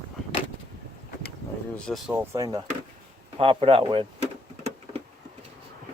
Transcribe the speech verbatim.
I use this little thing to pop it out with.